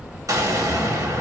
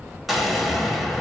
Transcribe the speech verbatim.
(no speech)